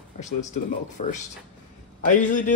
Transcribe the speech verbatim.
Actually, let's do the milk first. I usually do